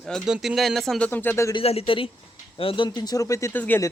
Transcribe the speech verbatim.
दोन तीन गायींना समजा तुमच्या दगडी झाली तरी दोन तीनशे रुपये तिथंच गेलेत.